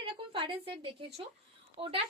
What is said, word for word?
এরকম ফাড়ের সেট দেখেছো, ওটা